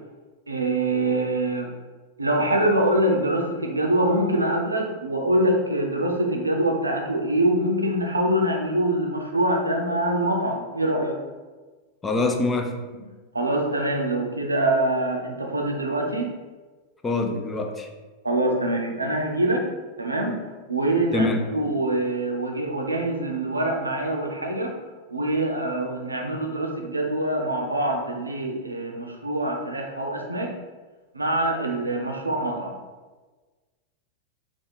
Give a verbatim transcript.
آه، لو حابب اقول لك دراسة الجدوى ممكن اقابلك واقول لك دراسة الجدوى بتاعته ايه، وممكن نحاولوا نعملوا المشروع ده مع المطعم. ايه رأيك؟ خلاص موافق. خلاص تمام لو كده. انت فاضي دلوقتي؟ فاضي دلوقتي. خلاص تمام، يبقى انا هجيلك. تمام. تمام. وناخده آه، وأج- واجهز الورق معايا والحاجة، ونعمله دراسة جدوى مع بعض لمشروع فراخ او اسماك مع المشروع مطعم.